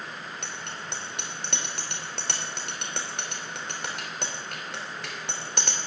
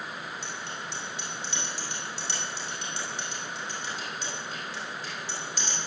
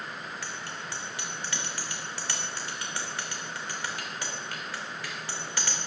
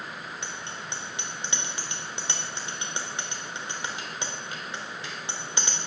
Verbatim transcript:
(no speech)